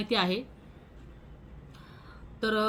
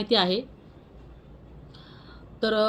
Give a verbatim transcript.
माहिती आहे. तर